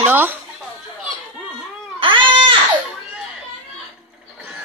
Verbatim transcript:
Halo?